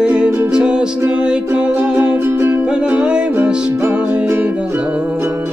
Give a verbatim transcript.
Winter's night, my love, when I must bide alone.